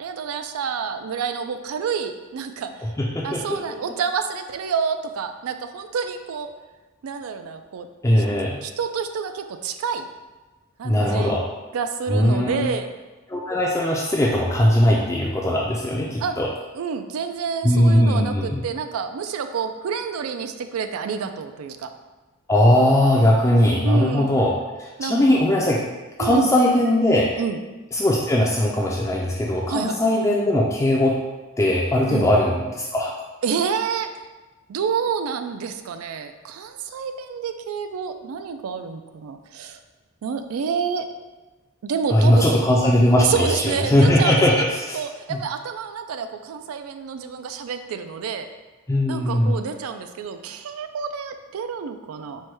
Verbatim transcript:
ありがとうございましたぐらいのもう軽いなんかあそうだお茶忘れてるよとかなんか本当にこうなんだろうなこう、えー、人と人が結構近い感じがするのでお互いそれを失礼とも感じないっていうことなんですよねきっと。うん全然そういうのはなくってなんかむしろこうフレンドリーにしてくれてありがとうというか。ああ逆になるほど。ちなみにごめんなさい関西弁ですごい失礼な質問かもしれないんですけど、関西弁でも敬語ってある程度あるんですか？えー、どうなんですかね。関西弁で敬語何があるのかな。なえー、でも今ちょっと関西弁出ましたね。そうですね。やっぱり頭の中ではこう関西弁の自分が喋ってるので、なんかこう出ちゃうんですけど、敬語で出るのかな。